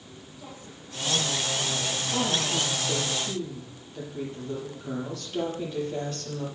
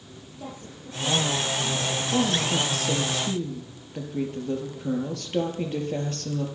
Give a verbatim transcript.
Oh, that's so cute. Agreed the little girl, stopping to fasten up